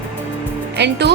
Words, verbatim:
and two